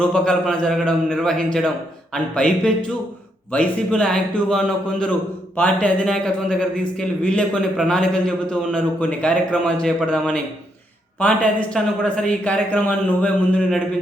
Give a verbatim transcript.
రూపకల్పన జరగడం, నిర్వహించడం అండ్ పైపెచ్చు వైసీపీలో యాక్టివ్గా ఉన్న కొందరు పార్టీ అధినాయకత్వం దగ్గర తీసుకెళ్ళి వీళ్ళే కొన్ని ప్రణాళికలు చెబుతూ ఉన్నారు, కొన్ని కార్యక్రమాలు చేపడదామని. పార్టీ అధిష్టానం కూడా సరే ఈ కార్యక్రమాన్ని నువ్వే ముందు నడిపించు